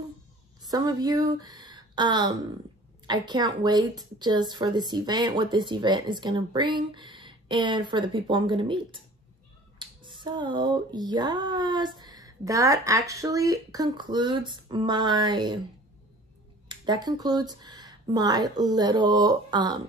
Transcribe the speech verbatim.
some of you. Um, I can't wait just for this event, what this event is going to bring, and for the people I'm going to meet. So, yes, that actually concludes my, that concludes my little um,